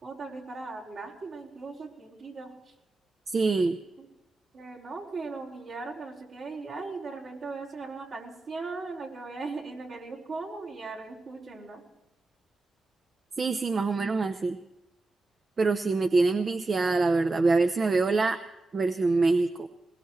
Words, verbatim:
o tal vez para dar lástima incluso, quién quita. Sí, Eh, no, que lo humillaron, que no sé qué, y ay, de repente voy a sacar una canción en la que voy a, en la que digo cómo humillaron, escúchenlo. sí, sí, más o menos así. Pero sí, me tienen viciada, la verdad. Voy a ver si me veo la versión México.